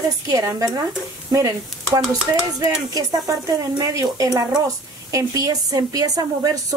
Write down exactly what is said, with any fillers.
ustedes quieran, ¿verdad? Miren, cuando ustedes vean que esta parte de en medio, el arroz, empieza, se empieza a mover